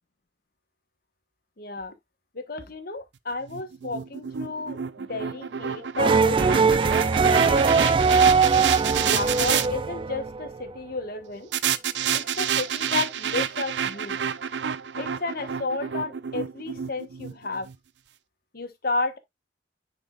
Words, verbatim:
Yeah, because you know, I was walking through Delhi Gate last week and I realized Mumbai isn't just a city you live in, it's a city that lives on you. It's an assault on every sense you have. You start